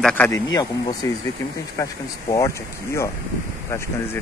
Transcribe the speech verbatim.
da academia, ó, como vocês veem, tem muita gente praticando esporte aqui, ó, praticando exercício.